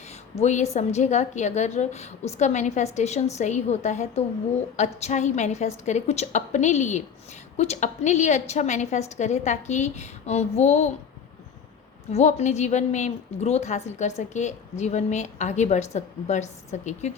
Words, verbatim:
वो ये समझेगा कि अगर उसका मैनिफेस्टेशन सही होता है तो वो अच्छा ही मैनिफेस्ट करे, कुछ अपने लिए कुछ अपने लिए अच्छा मैनिफेस्ट करे, ताकि वो वो अपने जीवन में ग्रोथ हासिल कर सके, जीवन में आगे बढ़ सक बढ़ सके क्योंकि